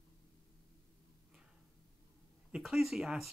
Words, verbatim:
Ecclesiastes